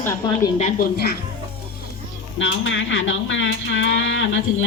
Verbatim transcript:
ปลาป้อเลี้ยงด้านบนค่ะน้องมาค่ะน้องมาค่ะมาถึง